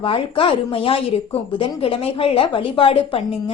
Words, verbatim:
வாழ்க்கை அருமையா இருக்கும். புதன்கிழமைகள்ல வழிபாடு பண்ணுங்க.